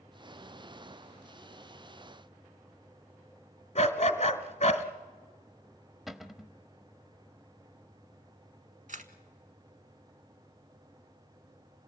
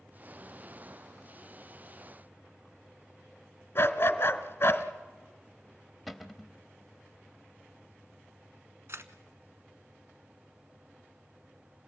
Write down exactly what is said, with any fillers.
(no speech)